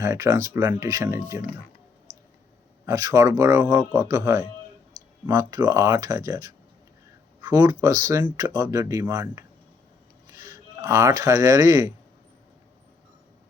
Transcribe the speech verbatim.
হয় ট্রান্সপ্লান্টেশনের জন্য, আর সরবরাহ কত হয়? মাত্র আট হাজার। Four percent of the demand. আট হাজারে